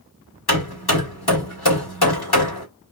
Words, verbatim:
(no speech)